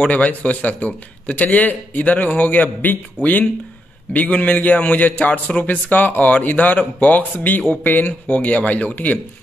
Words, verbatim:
है भाई, सोच सकते हो। तो चलिए इधर हो गया बिग विन, बिग विन मिल गया मुझे चार सौ रुपीज का, और इधर बॉक्स भी ओपन हो गया भाई लोग, ठीक है।